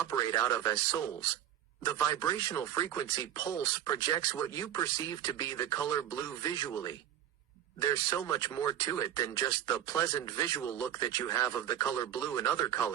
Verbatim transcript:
operate out of as souls. The vibrational frequency pulse projects what you perceive to be the color blue visually. There's so much more to it than just the pleasant visual look that you have of the color blue and other colors.